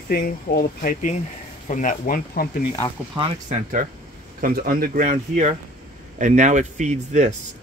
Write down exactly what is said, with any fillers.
Thing, all the piping from that one pump in the aquaponics center comes underground here, and now it feeds this.